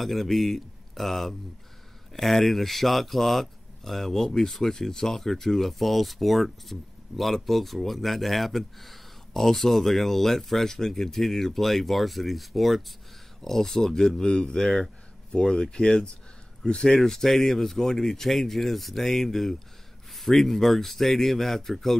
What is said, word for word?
I'm going to be um, adding a shot clock. I won't be switching soccer to a fall sport. Some, a lot of folks were wanting that to happen. Also, they're going to let freshmen continue to play varsity sports. Also a good move there for the kids. Crusader Stadium is going to be changing its name to Friedenberg Stadium after Coach